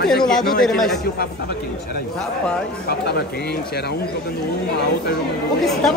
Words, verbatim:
Tem no lado dele, mas... É que o papo tava quente, era isso. Rapaz. O papo tava quente, era um jogando uma, a outra jogando uma.